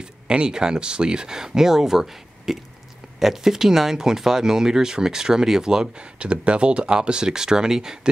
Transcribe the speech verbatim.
any kind of sleeve. Moreover, it, at fifty-nine point five millimeters from extremity of lug to the beveled opposite extremity,